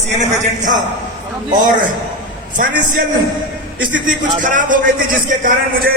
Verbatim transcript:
CNF agent था और financial स्थिति कुछ खराब हो गई थी, जिसके कारण मुझे